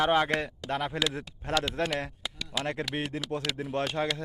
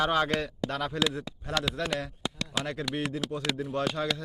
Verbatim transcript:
আরো আগে দানা ফেলে ফেলা দিতে, তাই না? অনেকের বিশ দিন পঁচিশ দিন বয়স হয়ে গেছে।